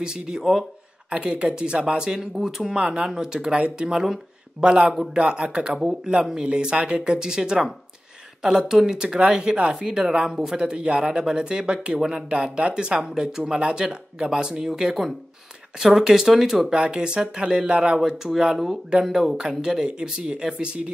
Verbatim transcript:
C D O akeekkachiisa baaseen guutummaa naannoo Tigraayitti maluun balaa guddaa akka qabu lammiilee isaa akeekkachiisee jira. Dhalattoonni Tigraay hidhaa fi dararaan buufata xiyyaaraa dabalatee bakkeewwan adda addaatti isaan mudachuu malaa jedha gabaasni U K kun. Shororkeessitoonni Itoophiyaa keessatti haleellaa raawwachuu yaaluu danda'u kan jedhe ibsi F C D